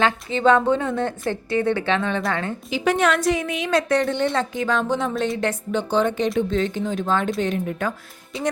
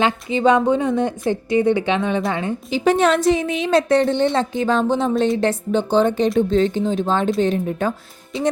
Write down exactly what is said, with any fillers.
Lucky ബാമ്പൂനെ ഒന്ന് set ചെയ്തെടുക്കുക എന്നുള്ളതാണ്. ഇപ്പം ഞാൻ ചെയ്യുന്ന ഈ മെത്തേഡിൽ ലക്കി ബാമ്പു നമ്മൾ ഈ ഡെസ്ക് ഡെക്കോറൊക്കെ ആയിട്ട് ഉപയോഗിക്കുന്ന ഒരുപാട് പേരുണ്ട് കേട്ടോ. ഇങ്ങനെ